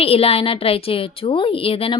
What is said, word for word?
ఇలా అయినా ట్రై చేయొచ్చు. ఏదైనా